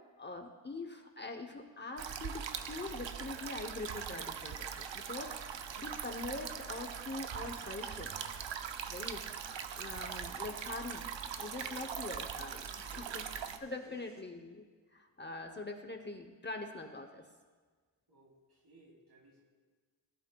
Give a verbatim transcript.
Uh, if I, if you ask me to choose, definitely I prefer traditional clothes because they connect us to our culture, right? Um, like sari, I just love to wear sari. So definitely, uh, so definitely traditional clothes.